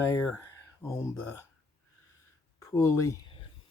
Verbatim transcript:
there on the pulley.